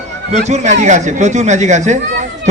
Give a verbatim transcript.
প্রচুর ম্যাজিক আছে, প্রচুর ম্যাজিক আছে।